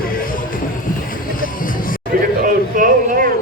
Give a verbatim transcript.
We get those so low.